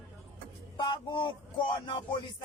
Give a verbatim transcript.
Pas bon corps dans police.